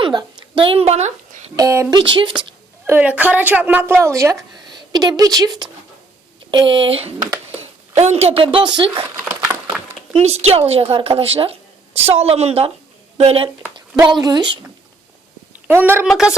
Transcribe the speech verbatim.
da dayım bana e, bir çift öyle kara çakmakla alacak. Bir de bir çift e, ön tepe basık miski alacak arkadaşlar. Sağlamından böyle bal göğüs. Onların makası